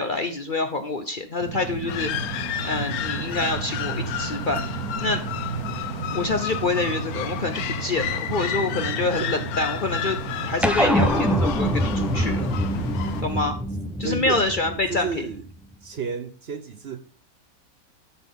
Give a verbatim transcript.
来一直说要还我钱，他的态度就是，嗯，你应该要请我一起吃饭。那我下次就不会再约这个，我可能就不见了，或者说我可能就会很冷淡，我可能就还是会跟你聊天，但是我不会跟你出去了，懂吗？就是没有人喜欢被占便宜。前前几次